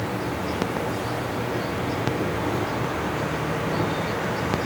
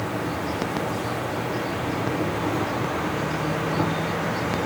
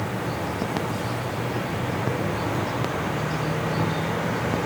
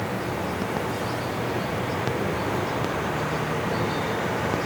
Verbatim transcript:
(no speech)